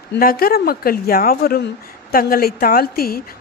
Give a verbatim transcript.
நகர மக்கள் யாவரும் தங்களை தாழ்த்தி